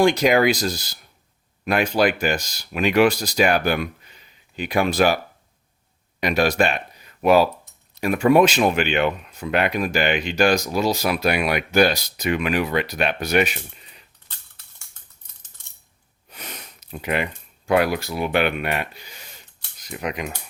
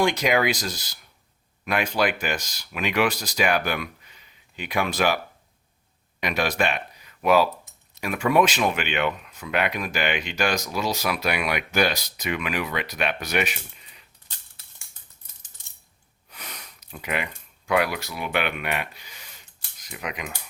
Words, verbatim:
He carries his knife like this. When he goes to stab them, he comes up and does that. Well, in the promotional video from back in the day, he does a little something like this to maneuver it to that position. Okay, probably looks a little better than that. Let's see if I can